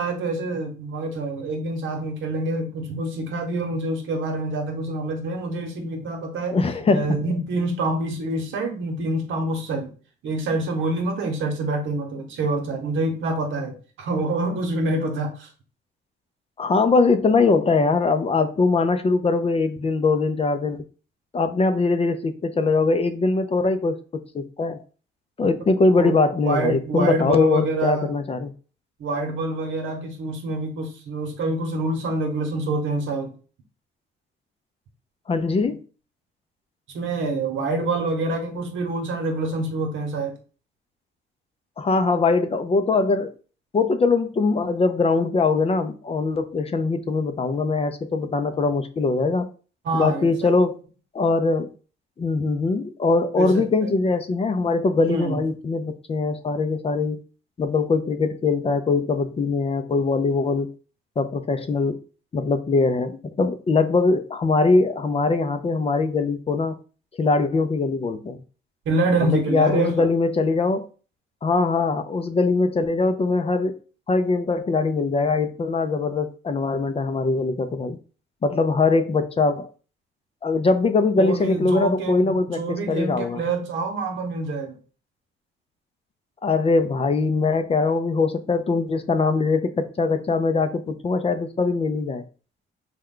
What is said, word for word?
तो ऐसे मगर एक दिन साथ में खेलेंगे, कुछ-कुछ सिखा दियो मुझे उसके बारे में ज़्यादा कुछ नॉलेज नहीं है, मुझे सिर्फ़ इतना पता है अ, तीन स्टंप इस इस साइड, तीन स्टंप उस साइड। एक साइड से बॉलिंग होता है, एक साइड से बैटिंग होता है, छह और चार मुझे इतना पता है। और कुछ भी नहीं पता। हाँ बस इतना ही होता है यार। अब अब तुम आना शुरू करोगे एक दिन दो दिन चार दिन, तो अपने आप धीरे धीरे सीखते चले जाओगे। एक दिन में थोड़ा ही कुछ कुछ सीखता है, तो इतनी कोई बड़ी बात नहीं है भाई। वाइट तुम वाइट बॉल बताओ और क्या वगैरह, करना चाह रहे हो। व्हाइट बॉल वगैरह किस उसमें भी कुछ, उसका भी कुछ रूल्स एंड रेगुलेशंस होते हैं शायद। हाँ जी। उसमें व्हाइट बॉल वगैरह के कुछ भी रूल्स एंड रेगुलेशंस भी होते हैं शायद। हाँ हाँ वाइड का वो तो अगर, वो तो चलो तुम जब ग्राउंड पे आओगे ना, ऑन लोकेशन ही तुम्हें बताऊंगा मैं, ऐसे तो बताना थोड़ा मुश्किल हो जाएगा। हाँ बाकी ऐसा। चलो। और हम्म हम्म हम्म, और और वैसे भी कई चीजें ऐसी हैं हमारे तो गली में हम्म। भाई, इतने बच्चे हैं सारे के सारे। मतलब कोई क्रिकेट खेलता है, कोई कबड्डी में है, कोई वॉलीबॉल का प्रोफेशनल मतलब प्लेयर है। मतलब लगभग हमारी हमारे यहाँ पे हमारी गली को ना खिलाड़ियों की गली बोलते हैं। खिलाड़ियों की मतलब कि यार उस खिलाड़ी। गली में चली जाओ, हाँ हाँ उस गली में चले जाओ, तुम्हें हर हर गेम का खिलाड़ी मिल जाएगा। इतना जबरदस्त एनवायरनमेंट है हमारी गली का तो भाई। मतलब हर एक बच्चा, अगर जब भी कभी गली जो से भी निकलोगे जो ना, तो कोई गेम ना कोई जो प्रैक्टिस भी कर ही गेम रहा के होगा। प्लेयर चाहो वहां पर मिल जाएगा। अरे भाई मैं कह रहा हूँ कि हो सकता है तुम जिसका नाम ले रहे थे कच्चा कच्चा, मैं जाके पूछूंगा शायद उसका भी मिल ही जाए।